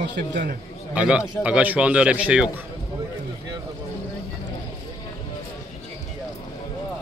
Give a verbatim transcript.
Aga, aga şu anda öyle bir şey yok.